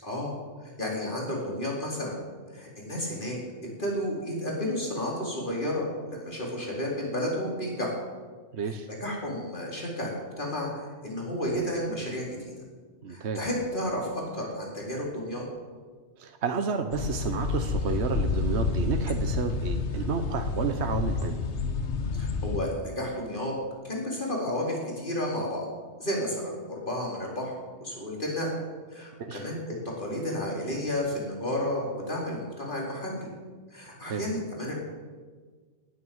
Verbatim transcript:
آه، يعني عندك دمياط مثلًا، الناس هناك ابتدوا يتقبّلوا الصناعات الصغيرة لمّا شافوا شباب من بلدهم بينجحوا. ماشي. نجاحهم شجّع المجتمع إن هو يدعم مشاريع جديدة. ممتاز. تحب تعرف أكتر عن تجارب دمياط؟ أنا عاوز أعرف بس الصناعات الصغيرة اللي في دمياط دي نجحت بسبب إيه؟ الموقع والّا في عوامل تانية؟ هو نجاح دمياط كان بسبب عوامل كتيرة مع بعض، زي مثلًا قربها من البحر وسهولة النقل، ماشي. وكمان التقاليد العائلية في النجارة ودعم المجتمع المحلي. حلو. أحيانًا كمان